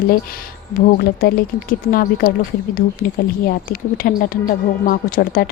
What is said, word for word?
पहले भोग लगता है, लेकिन कितना भी कर लो फिर भी धूप निकल ही आती है, क्योंकि ठंडा ठंडा भोग माँ को चढ़ता है।